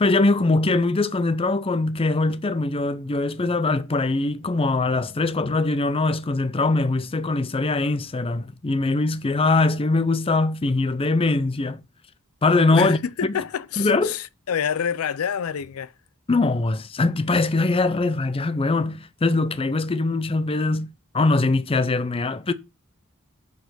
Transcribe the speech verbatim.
Pues ella me dijo como que muy desconcentrado con que dejó el termo y yo, yo después al- al- por ahí como a las tres cuatro horas yo digo, no, desconcentrado me fuiste con la historia de Instagram y me dijo, es que, ah, es que a mí me gusta fingir demencia. Parce, no, yo, ¿verdad? La vieja re rayada, marica. No, Santi, pa, es que soy re rayada, weón. Entonces lo que le digo es que yo muchas veces, no, no sé ni qué hacer, nea.